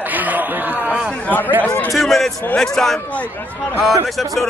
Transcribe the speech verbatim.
Two minutes. Next time. Uh, next episode.